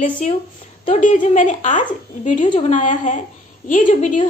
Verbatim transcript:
Bless you. तो dear, जो मैंने आज वीडियो जो बनाया है, ये जो वीडियो